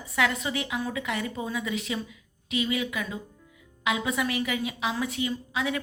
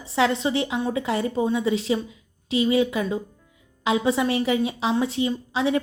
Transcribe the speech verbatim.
സരസ്വതി അങ്ങോട്ട് കയറിപ്പോകുന്ന ദൃശ്യം ടി വിയിൽ കണ്ടു. അല്പസമയം കഴിഞ്ഞ് അമ്മച്ചിയും അതിന്